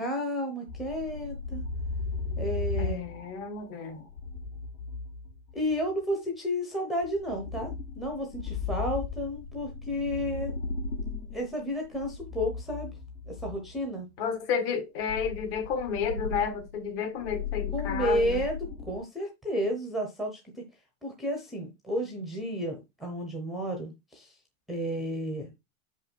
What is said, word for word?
calma, quieta. É, É, mulher. e eu não vou sentir saudade, não, tá? Não vou sentir falta, porque essa vida cansa um pouco, sabe? Essa rotina. Você vi- é, e viver com medo, né? Você viver com medo de sair de Com casa. medo, com certeza, os assaltos que tem. Porque, assim, hoje em dia, aonde eu moro, é,